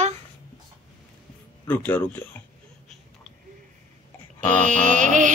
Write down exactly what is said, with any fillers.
रुक जाओ रुक जाओ हाँ हाँ